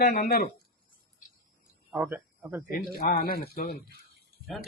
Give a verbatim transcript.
అందరూ ఓకే అనండి స్లోగన్